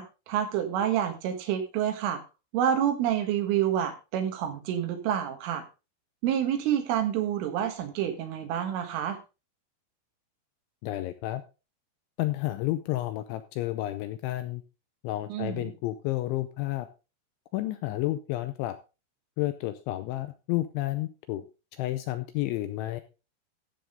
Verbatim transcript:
ถ้าเกิดว่าอยากจะเช็คด้วยค่ะว่ารูปในรีวิวอะเป็นของจริงหรือเปล่าค่ะมีวิธีการดูหรือว่าสังเกตยังไงบ้างล่ะคะได้เลยครับปัญหารูปปลอมอะครับเจอบ่อยเหมือนกันลองอืมใช้เป็น กูเกิล รูปภาพค้นหารูปย้อนกลับเพื่อตรวจสอบว่ารูปนั้นถูกใช้ซ้ำที่อื่นไหม